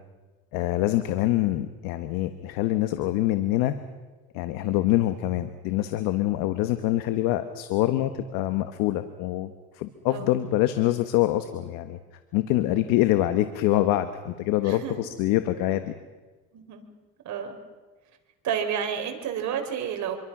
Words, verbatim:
آآ لازم كمان يعني إيه، نخلّي الناس القريبين مننا يعني إحنا ضامنينهم كمان، دي الناس اللي إحنا ضامنينهم أوي، لازم كمان نخلّي بقى صورنا تبقى مقفولة، وفي الأفضل آه. بلاش ننزّل صور أصلًا، يعني ممكن القريب يقلب عليك فيما بعد، فأنت كده ضربت خصوصيتك عادي. اهم. آه. طيب يعني أنت دلوقتي لو